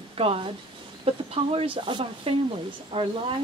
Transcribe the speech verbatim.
God, but the powers of our families, our lives,